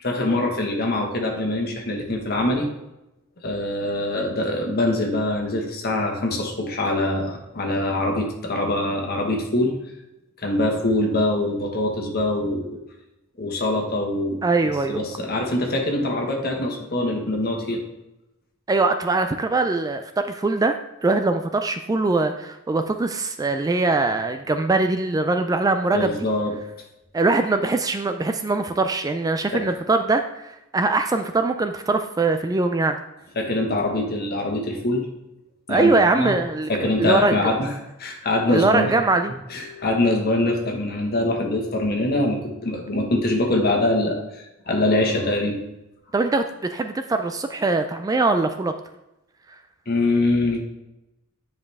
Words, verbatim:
في آخر مرة في الجامعة وكده قبل ما نمشي إحنا الاتنين في العملي. آه، ده بنزل بقى، نزلت الساعة خمسة الصبح على على عربية عربية عربية فول. كان بقى فول بقى وبطاطس بقى و... وسلطة و... ايوه بس ايوه بس عارف أنت، فاكر أنت العربية بتاعتنا السلطان اللي كنا بنقعد فيها؟ ايوه. طب على فكره بقى ال- فطار الفول ده، الواحد لو ما فطرش فول و- وبطاطس اللي هي الجمبري دي اللي الراجل بيقول عليها مرجب دي، بالظبط. الواحد ما بيحسش إنه- بيحس ان هو ما فطرش. يعني انا شايف ان الفطار ده أه- احسن فطار ممكن تفطره في في اليوم يعني. فاكر أنت عربية ال- عربية الفول؟ ايوه يا عم، لما اللي فاكر أنت اللي ورا إحنا الج... قعدنا قعدنا اللي ورا أسبوع الجامعه دي. قعدنا أسبوعين نفطر من عندها، الواحد بيفطر من هنا. ما كنت ما كنتش باكل بعدها إلا إلا العشاء تقريبا. طب انت بت- بتحب تفطر الصبح طعميه ولا فول اكتر؟ مم،